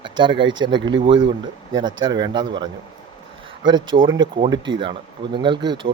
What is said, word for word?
അച്ചാർ കഴിച്ച് എൻ്റെ കിളി പോയത് കൊണ്ട് ഞാൻ അച്ചാർ വേണ്ടാന്ന് പറഞ്ഞു. അവരെ ചോറിൻ്റെ ക്വാണ്ടിറ്റി ഇതാണ്. അപ്പോൾ നിങ്ങൾക്ക് ചോറ്